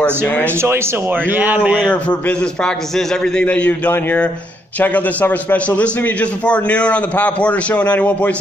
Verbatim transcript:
Consumer's Choice Award. You're yeah, a winner for business practices, everything that you've done here. Check out the summer special. Listen to me just before noon on the Pat Porter Show, ninety-one point seven.